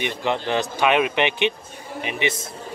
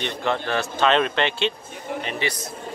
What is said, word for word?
You've got the tire repair kit, and this